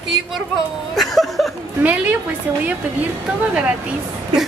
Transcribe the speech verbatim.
Aquí, por favor. Meli, pues te voy a pedir todo gratis.